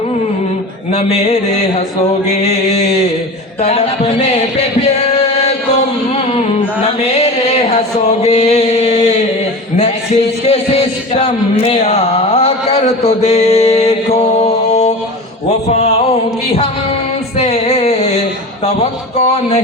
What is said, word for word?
न मेरे हंसोगे, तड़पने पे फिर तुम न मेरे हंसोगे। नेक्सिस के सिस्टम में आकर तो देखो, वफाओं की हमसे तवक्को नहीं।